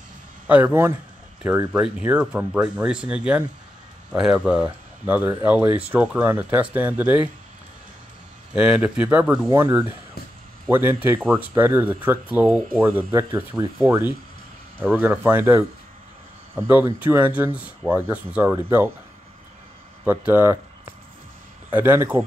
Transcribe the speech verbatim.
Hi everyone, Terry Brayton here from Brayton Racing again. I have uh, another L A stroker on the test stand today. And if you've ever wondered what intake works better, the TrickFlow or the Victor three forty, uh, we're going to find out. I'm building two engines. Well, I guess one's already built. But uh, identical